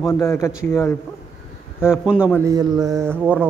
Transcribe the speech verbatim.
போன்ற கட்சிகள் பூந்தமல்லியில் ஓர